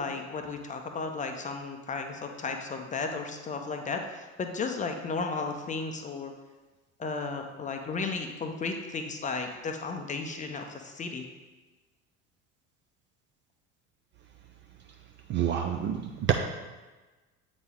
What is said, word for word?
like what we talk about, like some kinds of types of death or stuff like that, but just like normal things or uh, like really concrete things like the foundation of a city. Wow.